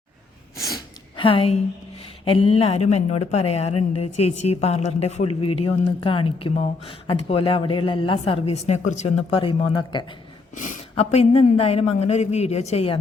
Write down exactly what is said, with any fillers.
Hi, എല്ലാവരും എന്നോട് പറയാറുണ്ട്, ചേച്ചി പാർലറിൻ്റെ ഫുൾ വീഡിയോ ഒന്ന് കാണിക്കുമോ, അതുപോലെ അവിടെയുള്ള എല്ലാ സർവീസിനെ കുറിച്ചൊന്ന് പറയുമോ എന്നൊക്കെ. അപ്പോൾ ഇന്ന് എന്തായാലും അങ്ങനെ ഒരു വീഡിയോ ചെയ്യാം.